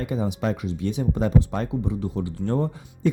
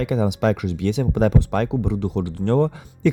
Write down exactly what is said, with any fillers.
Там спайк щось б'ється, попадає по спайку, беру, доходжу до нього і